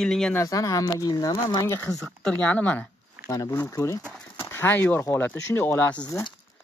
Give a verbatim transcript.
Ilingan narsani hammaga ilinaman. Menga qiziqtirgani mana. Mana buni ko'ring. Tayyor holatda shunday olasizlar.